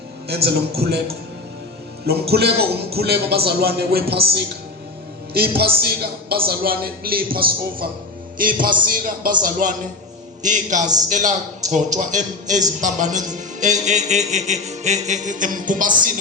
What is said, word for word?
enze lo mkhuleko. Lo mkhuleko umkhuleko bazalwane wePhasika. iPhasika bazalwane liPassover. iPhasika bazalwane igazi elagcotshwa ezimpambanweni emkhubasini